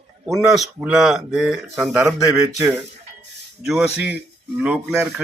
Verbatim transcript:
ਉਹਨਾਂ ਸਕੂਲਾਂ ਦੇ ਸੰਦਰਭ ਦੇ ਵਿੱਚ ਜੋ ਅਸੀਂ ਲੋਕ ਲਹਿਰ